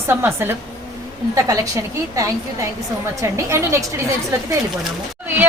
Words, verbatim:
Some అసలు ఇంత collection కి thank you thank you so much అండి. అండ్ నెక్స్ట్ డిజైన్స్ లోకి వెళ్ళిపోదాము.